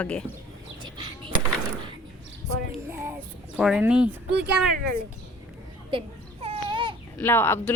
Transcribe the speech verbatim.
আগে পড়েনি তুই ক্যামেরাটা লাও আব্দুল